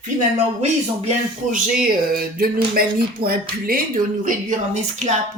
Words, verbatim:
Finalement, oui, ils ont bien le projet de nous manipuler, de nous réduire en esclaves.